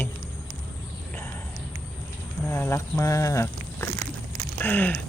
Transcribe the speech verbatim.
น่ารักมาก